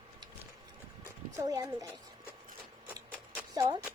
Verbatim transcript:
So yummy, guys. So